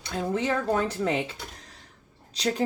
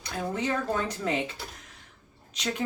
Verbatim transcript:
And we are going to make chicken